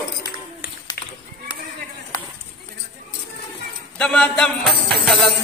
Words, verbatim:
Dama dama